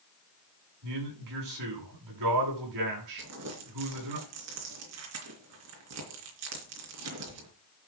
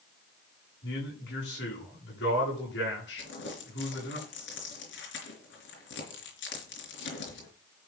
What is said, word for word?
Nin-Girsu, the god of Lagash. Who is it?